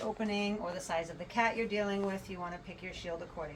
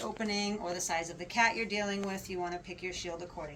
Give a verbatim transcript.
opening or the size of the cat you're dealing with, you want to pick your shield accordingly.